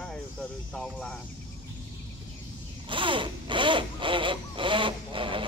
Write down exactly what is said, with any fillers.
từ tàu là